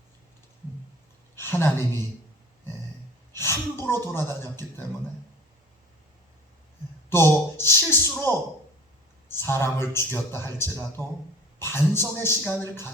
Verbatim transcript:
하나님이 함부로 돌아다녔기 때문에, 또 실수로 사람을 죽였다 할지라도 반성의 시간을 가져